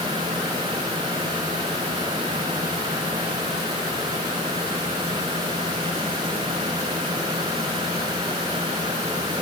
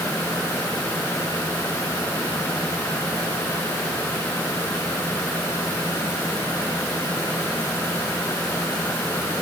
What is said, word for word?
(no speech)